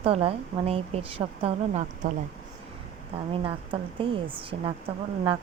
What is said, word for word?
তলায়, মানে এই পেট সপ্তাহ হলো নাকতলায়। তা আমি নাকতলাতেই এসেছি। নাকতলা নাক